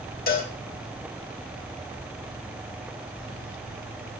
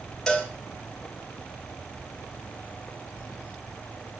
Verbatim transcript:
(no speech)